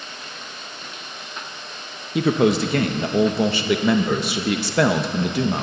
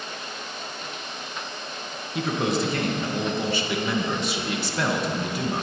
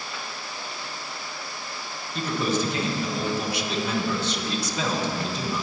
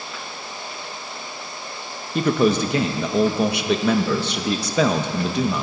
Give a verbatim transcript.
He proposed again that all Bolshevik members should be expelled from the Duma.